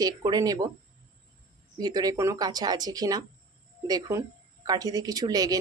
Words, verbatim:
Check করে নেব ভিতরে কোনো কাঁচা আছে কিনা। দেখুন কাঠিতে কিছু লেগে